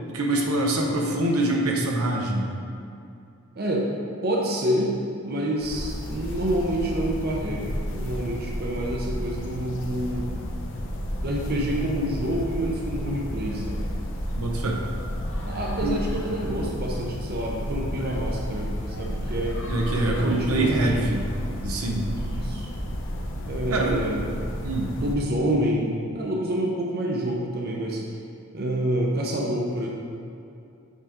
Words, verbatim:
do que uma exploração profunda de um personagem. É, pode ser, mas normalmente não me carrega. Normalmente foi mais essa questão do R P G como jogo e menos como gameplay, sabe? Boto fé. Apesar de que eu não gosto bastante, sei lá, porque eu não tenho a máscara, sabe? Que é, é que é gameplay heavy, sim. É, é, hum. Lobisomem. É, lobisomem é um pouco mais de jogo também, mas uh, caçador, por exemplo.